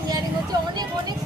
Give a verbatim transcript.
earring হচ্ছে অনেক অনেক